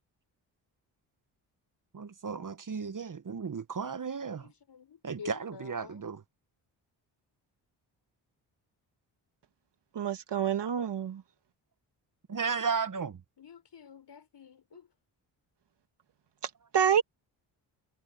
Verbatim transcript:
What the fuck my kids at? Them niggas quiet as hell. They gotta be out the door. What's going on? What the hell y'all doing? You cute. That's it. Thank